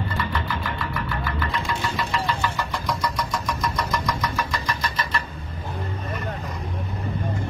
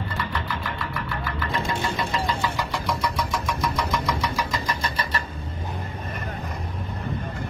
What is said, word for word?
(no speech)